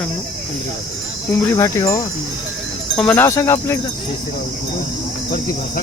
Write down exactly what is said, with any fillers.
उमरी भाटी गावात. मग नाव सांगा आपलं एकदा.